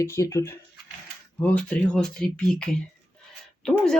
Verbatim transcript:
Які тут гострі-гострі піки. Тому взяла